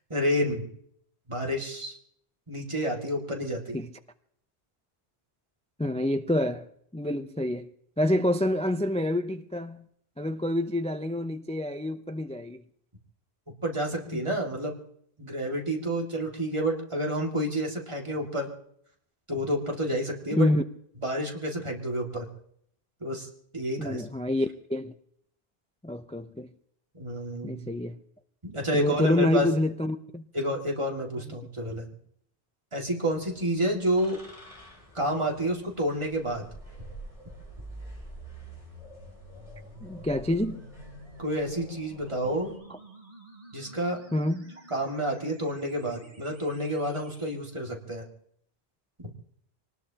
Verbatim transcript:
Rain, बारिश नीचे आती है, ऊपर नहीं जाती। ठीक। हाँ ये तो है, बिल्कुल सही है। वैसे क्वेश्चन आंसर मेरा भी ठीक था, अगर कोई भी चीज डालेंगे वो नीचे ही आएगी, ऊपर नहीं जाएगी। ऊपर जा सकती है ना, मतलब ग्रेविटी तो चलो ठीक है, बट अगर हम कोई चीज ऐसे फेंके ऊपर तो वो तो ऊपर तो जा ही सकती है, बट हम्म, बारिश को कैसे फेंक दोगे ऊपर? तो बस यही था इसमें। हाँ ये ये ओके ओके, हम्म, नहीं सही है। अच्छा एक तो और है चलो मेरे मैं ही पास। पूछ लेता हूँ। एक और एक और मैं पूछता हूँ, चलो ले। ऐसी कौन सी चीज है जो काम आती है उसको तोड़ने के बाद? क्या चीज? कोई ऐसी चीज बताओ जिसका हाँ काम में आती है तोड़ने के बाद, मतलब तोड़ने के बाद हम उसका यूज कर सकते हैं।